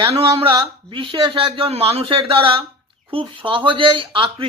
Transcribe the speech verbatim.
কেন আমরা বিশেষ একজন মানুষের দ্বারা খুব সহজেই আকৃষ্ট